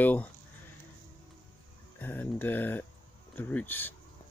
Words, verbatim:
and uh, the roots